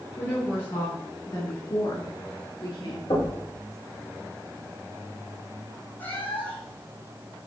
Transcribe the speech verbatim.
We're no worse off than before we came.